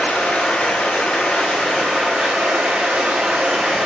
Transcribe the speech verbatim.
(no speech)